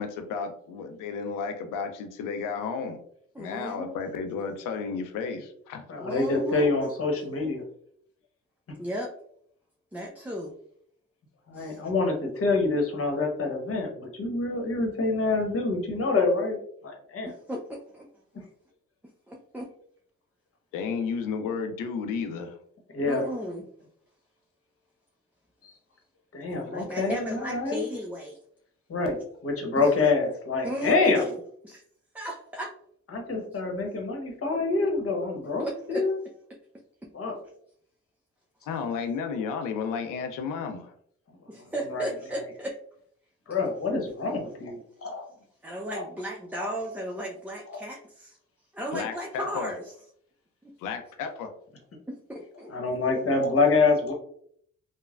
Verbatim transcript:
It's about what they didn't like about you till they got home. Mm-hmm. Now it's like they want to tell you in your face. Mm-hmm. They just tell you on social media. Yep, that too. I, I wanted to tell you this when I was at that event, but you real irritating ass dude. You know that, right? Like, damn. They ain't using the word dude either. Yeah. Mm-hmm. Damn. Like okay. I never liked you anyway. Right, with your broke ass. Like, mm-hmm. damn. I just started making money five years ago. I'm broke still. Fuck. I don't like none of y'all. I don't even like Aunt Jemima. Right, right. Bro, what is wrong with you? I don't like black dogs. I don't like black cats. I don't black like black pepper. cars. Black pepper. I don't like that black ass.